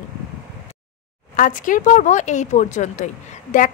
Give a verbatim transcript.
আজকের পর্ব এই পর্যন্তই। দেখ